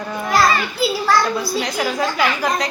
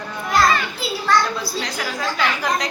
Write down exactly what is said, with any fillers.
बसून सर्व प्लॅनिंग करताय